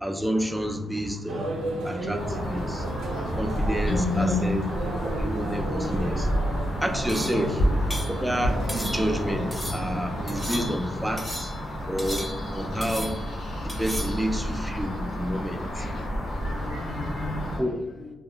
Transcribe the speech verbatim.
assumptions based on attractiveness, confidence, access or even nervousness. Ask yourself whether dis judgement um is based on facts or on how the person makes you feel in the moment.